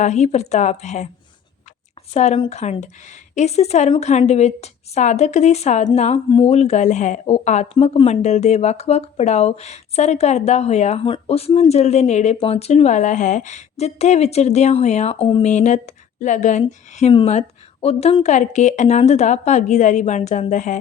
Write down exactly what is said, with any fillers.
ਹੀ ਪ੍ਰਤਾਪ ਹੈ। ਸਰਮ ਖੰਡ। ਇਸ ਸਰਮ ਖੰਡ ਵਿੱਚ ਸਾਧਕ ਦੀ ਸਾਧਨਾ ਮੂਲ ਗੱਲ ਹੈ। ਉਹ ਆਤਮਕ ਮੰਡਲ ਦੇ ਵੱਖ ਵੱਖ ਪੜਾਅ ਸਰ ਕਰਦਾ ਹੋਇਆ ਹੁਣ ਉਸ ਮੰਜ਼ਿਲ ਦੇ ਨੇੜੇ ਪਹੁੰਚਣ ਵਾਲਾ ਹੈ ਜਿੱਥੇ ਵਿਚਰਦਿਆਂ ਹੋਇਆਂ ਉਹ ਮਿਹਨਤ, ਲਗਨ, ਹਿੰਮਤ, ਉੱਦਮ ਕਰਕੇ ਆਨੰਦ ਦਾ ਭਾਗੀਦਾਰੀ ਬਣ ਜਾਂਦਾ ਹੈ।